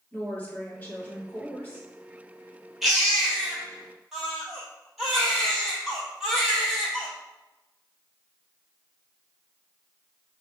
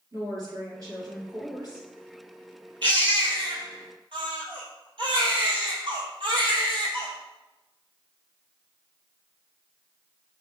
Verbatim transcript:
Nora's grandchildren, of course.